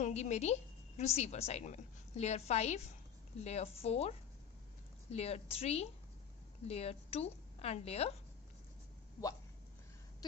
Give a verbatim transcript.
होंगी मेरी receiver side में, layer five, layer four, layer three, layer two and layer one. तो